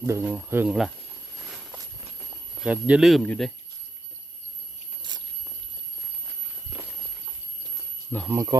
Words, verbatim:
เดินเฮิงล่ะก็อย่าลืมอยู่เด้เนาะมันก็